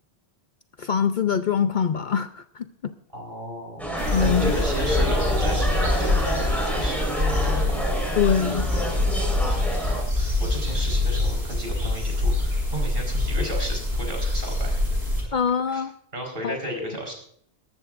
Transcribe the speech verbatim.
房子的状况吧。哦，那就嗯，先是一个就是看房子的一些视频啊，对，呃，他每个我之前实习的时候跟几个朋友一起住，我每天坐一个小时公交车上班，啊，然后回来好，再一个小时。